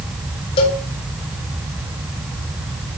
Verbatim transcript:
(no speech)